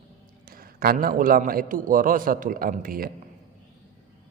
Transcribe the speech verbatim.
Karena ulama itu warasatul anbiya.